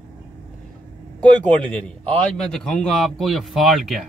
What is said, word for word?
कोई कोड नहीं दे रही। आज मैं दिखाऊंगा आपको ये फॉल्ट क्या है।